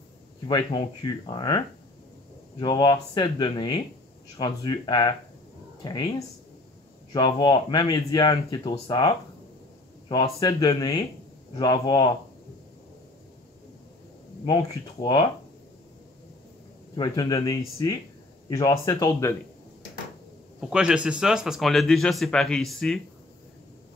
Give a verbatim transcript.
qui va être mon Q un. Je vais avoir sept données. Je suis rendu à quinze. Je vais avoir ma médiane qui est au centre. Je vais avoir sept données. Je vais avoir mon Q trois, qui va être une donnée ici. Et je vais avoir sept autres données. Pourquoi je sais ça? C'est parce qu'on l'a déjà séparé ici